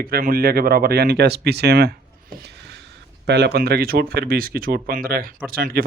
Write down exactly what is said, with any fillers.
विक्रय मूल्य के बराबर, यानी कि एस पी सेम है। पहला पंद्रह की छूट, फिर बीस की छूट, पंद्रह परसेंट की